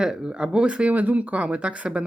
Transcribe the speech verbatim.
або ви своїми думками так себе